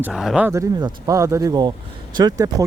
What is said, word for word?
잘 받아드립니다. 받아드리고 절대 포기